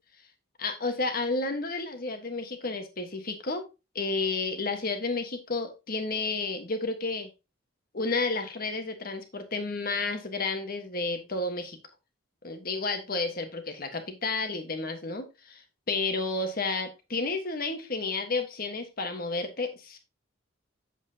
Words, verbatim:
Ah, o sea, hablando de la Ciudad de México en específico, eh, la Ciudad de México tiene, yo creo que una de las redes de transporte más grandes de todo México. De igual puede ser porque es la capital y demás, ¿no? Pero, o sea, tienes una infinidad de opciones para moverte